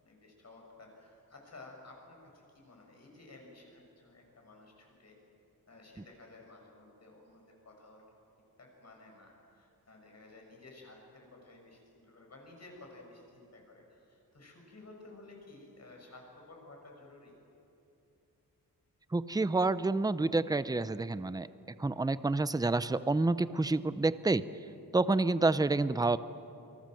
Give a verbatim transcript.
অনেক বেশ চমৎকার। আচ্ছা আপনার কাছে কি মনে হয় এই যে অ্যাম্বিশন এর পেছনে একটা মানুষ ছুটে আ সে দেখা যায় মাঝে মধ্যে অন্যদের কথাও ঠিকঠাক মানে না। আ দেখা যায় নিজের স্বার্থের কথাই বেশি চিন্তা করে বা নিজের কথাই বেশি চিন্তা করে। তো সুখী হতে হলে কি আ স্বার্থপর হওয়াটা জরুরি? সুখী হওয়ার জন্য দুই টা ক্রাইটেরিয়া আছে। দেখেন মানে এখন অনেক মানুষ আছে যারা আসলে অন্যকে খুশি কর দেখতেই তখনই কিন্তু আসলে এটা কিন্তু ভালো